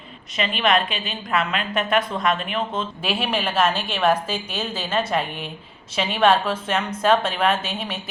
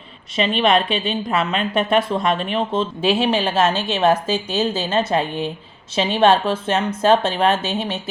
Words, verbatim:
शनिवार के दिन ब्राह्मण तथा सुहागनियों को देह में लगाने के वास्ते तेल देना चाहिए। शनिवार को स्वयं सपरिवार देह में